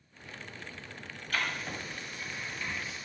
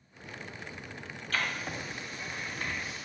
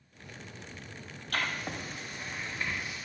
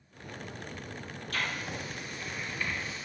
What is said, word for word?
(no speech)